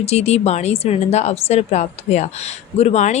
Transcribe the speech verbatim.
ਜੀ ਦੀ ਬਾਣੀ ਸੁਣਨ ਦਾ ਅਵਸਰ ਪ੍ਰਾਪਤ ਹੋਇਆ। ਗੁਰਬਾਣੀ